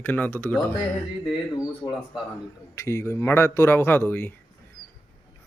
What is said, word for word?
ਕਿੰਨਾ ਦੁੱਧ ਕੱਢੂ? ਦੁੱਧ ਇਹ ਜੀ ਦੇ ਦੂ ਸੋਲਾਂ ਸਤਾਰਾਂ ਲੀਟਰ। ਠੀਕ ਹੈ, ਮਾੜਾ ਤੋਰਾ ਵਿਖਾ ਦਿਓ ਜੀ।